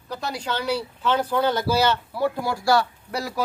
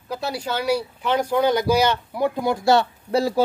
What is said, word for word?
कता निशान नहीं, थन सोहना लगा होया, मुठ मुठ दा बिल्कुल